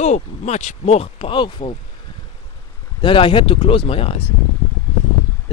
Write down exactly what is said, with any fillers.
so much more powerful that I had to close my eyes.